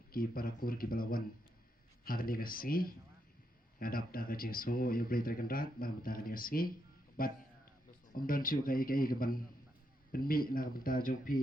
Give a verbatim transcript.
ki parakur ki balawan hakni ngasngi ngadap da ka jing songo yo break terkenrat lang beta ka ngasngi bat om don chu kai kai ke ban penmi lang beta jong pi